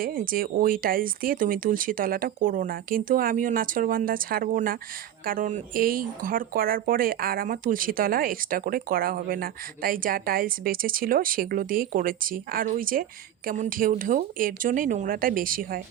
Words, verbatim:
যে ওই টাইলস দিয়ে তুমি তুলসী তলাটা করো না, কিন্তু আমিও নাছরবান্দা ছাড়বো না, কারণ এই ঘর করার পরে আর আমার তুলসী তলা এক্সট্রা করে করা হবে না, তাই যা টাইলস বেঁচে ছিল সেগুলো দিয়েই করেছি। আর ওই যে কেমন ঢেউ ঢেউ, এর জন্যই নোংরাটা বেশি হয়।